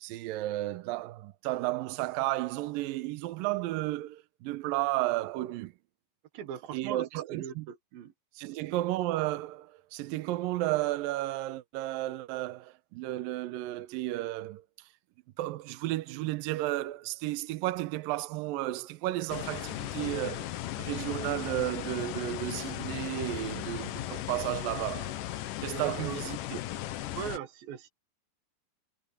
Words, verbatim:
C'est euh, de la, t'as de la moussaka. Ils ont des, ils ont plein de, de plats euh, connus. Ok, bah franchement, Et, euh, c'était comment, euh, c'était comment la, la, la, la le, le, le, tes, euh, je voulais, je voulais te dire, euh, c'était, c'était quoi tes déplacements, euh, c'était quoi les autres activités euh, régionales euh, de, de, de Sydney et de, de ton passage là-bas? Les stades publicité. Ouais,